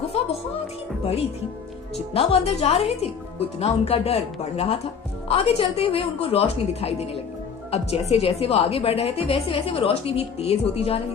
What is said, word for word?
गुफा बहुत ही बड़ी थी। जितना वो अंदर जा रहे थे उतना उनका डर बढ़ रहा था। आगे चलते हुए उनको रोशनी दिखाई देने लगी। अब जैसे जैसे वो आगे बढ़ रहे थे वैसे वैसे वो रोशनी भी तेज होती जा रही